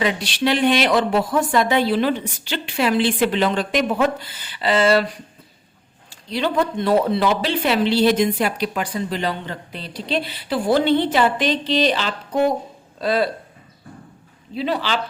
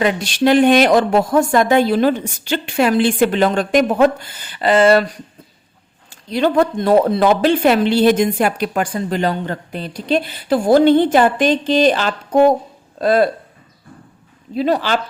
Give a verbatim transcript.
Traditional हैं और बहुत ज़्यादा यू नो स्ट्रिक्ट फैमिली से बिलोंग रखते हैं, बहुत यू नो बहुत नोबल फैमिली है जिनसे आपके पर्सन बिलोंग रखते हैं, ठीक है। तो वो नहीं चाहते कि आपको यू नो आप